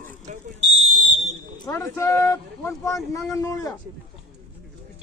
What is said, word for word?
Right, one point, Nangan Nulia.